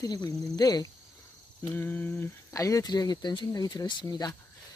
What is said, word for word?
드리고 있는데 음, 알려드려야겠다는 생각이 들었습니다.